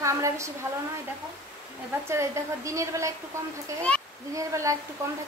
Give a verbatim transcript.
আমরা বেশি ভালো নয়। দেখো বাচ্চারা দেখো দিনের বেলা একটু কম থাকে, দিনের বেলা একটু কম থাকে